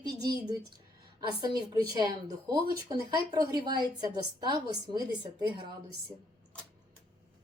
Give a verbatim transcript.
підійдуть. А самі включаємо в духовочку, нехай прогрівається до ста восьмидесяти градусів.